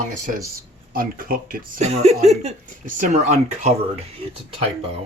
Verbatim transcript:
It says uncooked. It's simmer un, it's simmer uncovered. It's a typo.